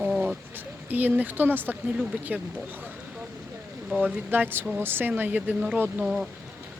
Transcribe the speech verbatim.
От. І ніхто нас так не любить, як Бог. Бо віддати свого сина єдинородного